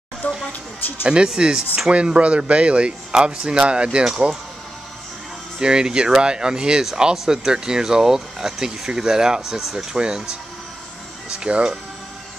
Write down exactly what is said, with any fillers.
I don't like the teachers. And this is twin brother Bailey, obviously not identical. Getting ready to get right on his, also thirteen years old. I think you figured that out since they're twins. Let's go.